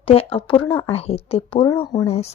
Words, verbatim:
ते अपूर्ण आहे ते पूर्ण होण्यास